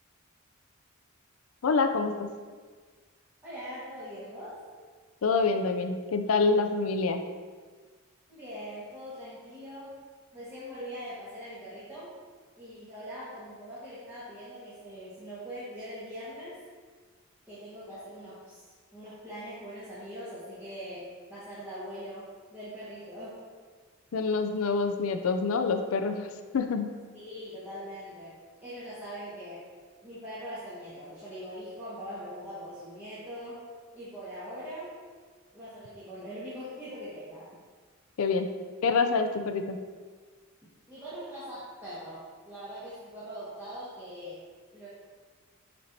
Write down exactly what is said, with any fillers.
Hola, ¿cómo estás? Hola, ¿todo bien vos? Todo bien también. ¿Qué tal la familia? Bien, todo tranquilo. Recién volvía de pasear a mi perrito y hablaba con mi papá que le estaba pidiendo que se, si me lo puede cuidar el viernes, que tengo que hacer unos, unos planes con unos amigos, así que va a ser de abuelo del perrito. Son los nuevos nietos, ¿no? Los perros. Sí, totalmente. Ellos ya saben que mi perro es el nieto. Cuando yo le digo hijo, mi papá me pregunta por su nieto y por ahora va a ser el hijo, el único nieto que tenga. Qué bien. ¿Qué raza es tu perrito? Mi perro es raza perro. La verdad que es un perro adoptado que lo